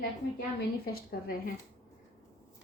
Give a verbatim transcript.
Life में क्या manifest कर रहे हैं।